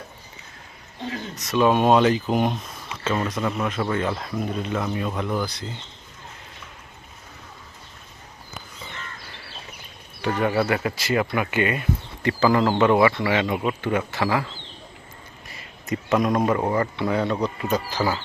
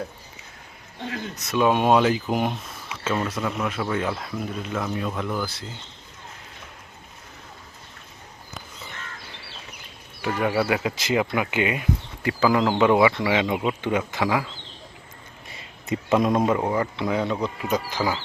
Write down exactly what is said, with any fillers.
আসসালামু আলাইকুম, কেমন আছেন আপনারা সবাই? আলহামদুলিল্লাহ, আমিও ভালো আছি। একটা জায়গা দেখাচ্ছি আপনাকে, তিপ্পান্ন নম্বর ওয়ার্ড, নয়ানগর, তুরাগ থানা। তিপ্পান্ন নম্বর ওয়ার্ড, নয়ানগর, তুরাগ থানা।